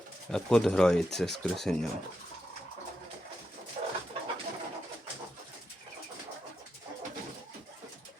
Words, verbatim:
А кот грається з красенням.